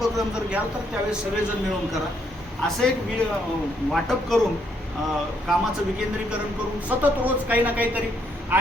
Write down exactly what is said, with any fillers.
उपक्रम जर घ्याल तर त्यावेळेस सगळेजण मिळून करा. असं एक वाटप करून कामाचं विकेंद्रीकरण करून सतत रोज काही ना काहीतरी